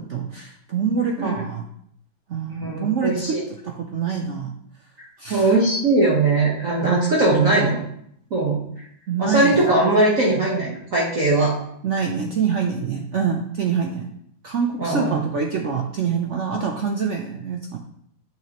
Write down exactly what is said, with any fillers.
と、ボンゴレか。うん。あーボンゴレ作っ美味しい。たことないな。美味しいよね。あ、な、作ったことないの？そう。アサリとない。かあんまり手に入んないの？貝系は。ないね。手に入んないね。うん。手に入んない。韓国スーパーとか行けば手に入るのかな。あとは缶詰のやつかな。